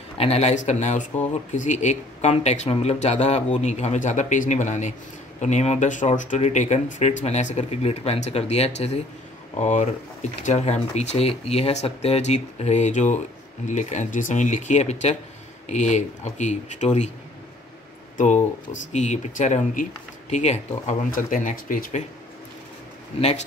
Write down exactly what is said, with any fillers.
Analyse करना है उसको, और किसी एक कम टेक्स्ट में, मतलब ज़्यादा वो नहीं, हमें ज़्यादा पेज नहीं बनाने। तो name of the short story taken फ्रिट्स, मैंने ऐसे करके ग्लिटर पेन से कर दिया अच्छे से। और पिक्चर है पीछे, ये है सत्यजीत रे जो जिसने लिखी है पिक्चर, ये आपकी स्टोरी, तो उसकी ये पिक्चर है उनकी, ठीक है। तो अब हम चलते हैं नेक्स्ट पेज पे। नेक्स्ट